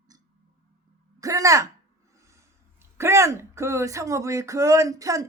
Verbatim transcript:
그러나 그는 그 성읍의 큰 편